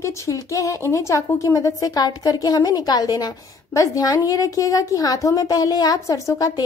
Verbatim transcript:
के छिलके हैं इन्हें चाकू की मदद से काट करके हमें निकाल देना है। बस ध्यान ये रखिएगा कि हाथों में पहले आप सरसों का तेल